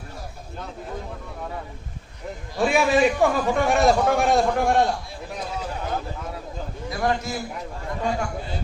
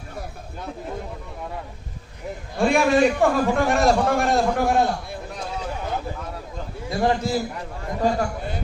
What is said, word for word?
Uriya mere ekko ha photo karala photo karala photo karala. Demara team photo